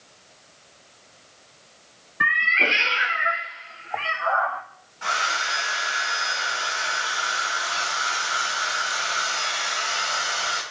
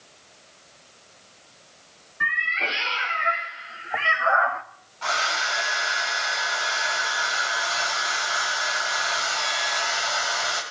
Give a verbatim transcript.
(no speech)